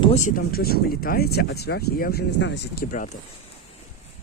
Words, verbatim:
Досі там щось хулітається, а цвяхи я вже не знаю, звідки брати.